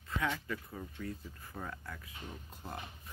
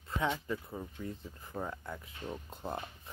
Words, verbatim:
practical reason for an actual clock.